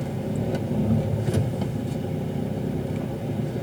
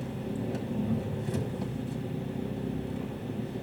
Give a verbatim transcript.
(no speech)